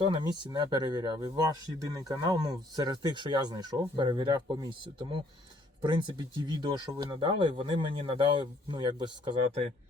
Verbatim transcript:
ніхто на місці не перевіряв. І ваш єдиний канал, ну, серед тих, що я знайшов, перевіряв по місцю. Тому, в принципі, ті відео, що ви надали, вони мені надали, ну, як би сказати,